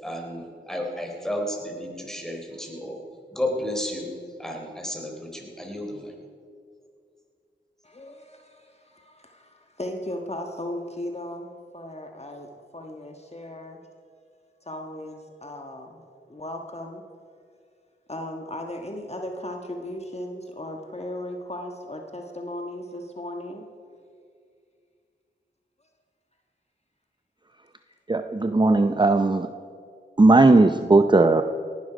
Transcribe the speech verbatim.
and I, I felt the need to share it with you all. God bless you, and I celebrate you. I yield the mic. Thank you, Apostle Keto, for uh, for your share. It's always uh, welcome. Um, are there any other contributions or prayer requests or testimonies this morning? Yeah, good morning. Um, mine is both a